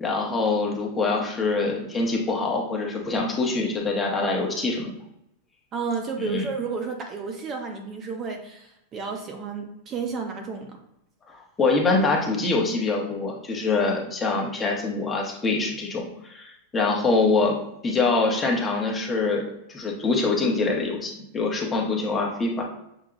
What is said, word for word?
然后如果要是天气不好，或者是不想出去，就在家打打游戏什么的。呃，就比如说，嗯，如果说打游戏的话，你平时会比较喜欢偏向哪种呢？我一般打主机游戏比较多，就是像 P S 五啊、Switch 这种。然后我比较擅长的是就是足球竞技类的游戏，比如实况足球啊、FIFA。